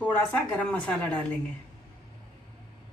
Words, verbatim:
थोड़ा सा गरम मसाला डालेंगे।